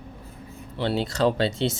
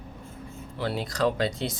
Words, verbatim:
วันนี้เข้าไปที่